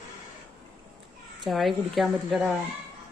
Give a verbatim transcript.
ചായ കുടിക്കാൻ പറ്റില്ലടാ.